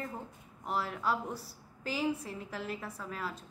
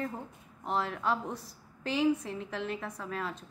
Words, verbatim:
हो और अब उस पेन से निकलने का समय आ चुका है।